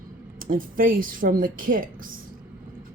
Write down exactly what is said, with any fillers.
and face from the kicks.